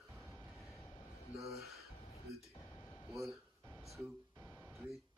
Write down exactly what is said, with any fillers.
nine, fifty, one, two, three.